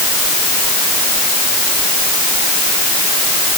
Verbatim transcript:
(no speech)